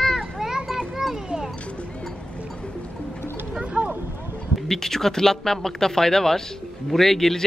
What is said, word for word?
Bir küçük hatırlatma yapmakta fayda var. Buraya gelecek